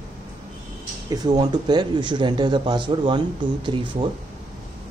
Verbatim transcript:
If you want to pair, you should enter the password one two three four.